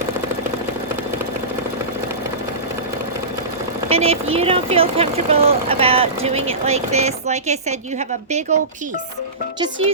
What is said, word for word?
And if you don't feel comfortable about doing it like this, like I said, you have a big old piece. Just use